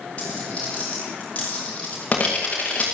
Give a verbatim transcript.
(no speech)